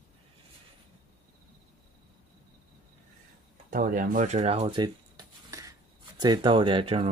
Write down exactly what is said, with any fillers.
倒点墨汁，然后再再倒点这种